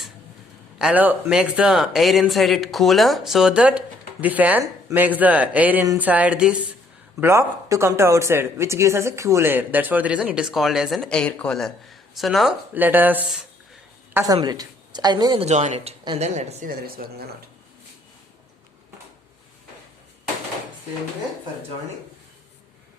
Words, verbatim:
allow makes the air inside it cooler, so that the fan makes the air inside this block to come to outside, which gives us a cool air. That's for the reason it is called as an air cooler. So now let us assemble it. So I mean join it, and then let us see whether it's working or not. Same way for joining.